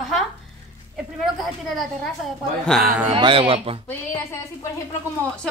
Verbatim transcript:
Ajá. El primero que se tire de la terraza después. Vaya, ah, vaya guapa. Puede ir a hacer así, por ejemplo, como...